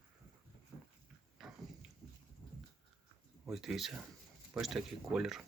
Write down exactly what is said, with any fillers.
Ось дивіться, бачите, який колір.